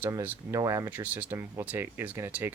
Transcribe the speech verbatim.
Is no amateur system will take is going to take